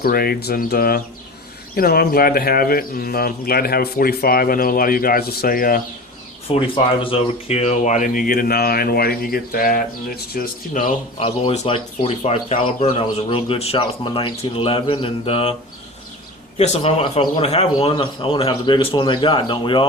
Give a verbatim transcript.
grades, and uh, you know, I'm glad to have it, and I'm glad to have a forty-five. I know a lot of you guys will say uh, forty-five is overkill. Why didn't you get a nine? Why didn't you get that? And it's just, you know, I've always liked forty-five caliber, and I was a real good shot with my nineteen eleven. And uh, I guess if I if I want to have one, I want to have the biggest one they got, don't we all?